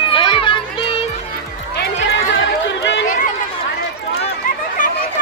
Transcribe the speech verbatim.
Everyone please encourage our children.